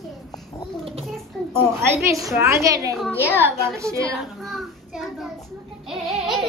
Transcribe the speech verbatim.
Oh, I'll be stronger than you, Bakshu.